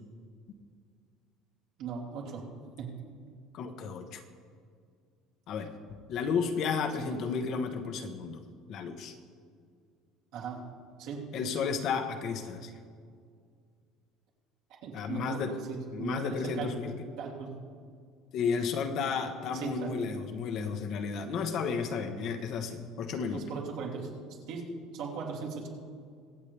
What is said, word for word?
No, ocho. Como que ocho. A ver, la luz viaja a trescientos mil kilómetros por segundo. La luz. Ajá, sí. El Sol está ¿a qué distancia? A más de, más de trescientos mil. Y el Sol está, está sí, muy, claro. muy lejos, muy lejos en realidad. No, está bien, está bien. Es así. ocho minutos. ocho por ocho, cuarenta y ocho. Sí, son cuatrocientos ocho.